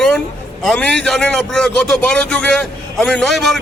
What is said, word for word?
কারণ আমি জানেন আপনারা গত বারো যুগে আমি নয় বার